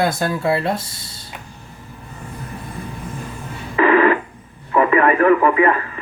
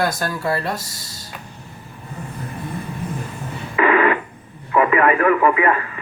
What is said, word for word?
San Carlos. Kopya, Idol, kopya.